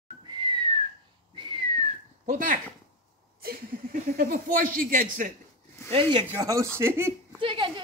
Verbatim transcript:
Pull back. Before she gets it. There you go, see?